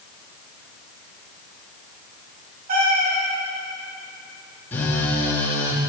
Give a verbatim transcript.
(no speech)